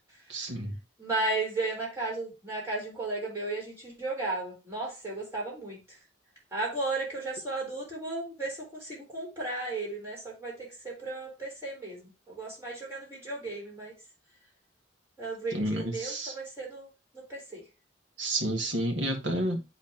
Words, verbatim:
Sim. Mas eu ia na casa, na casa de um colega meu e a gente jogava. Nossa, eu gostava muito. Agora que eu já sou adulta, eu vou ver se eu consigo comprar ele, né? Só que vai ter que ser pra P C mesmo. Eu gosto mais de jogar no videogame, mas eu Sim, vendi o meu, então mas vai ser no, no P C. sim, sim. E até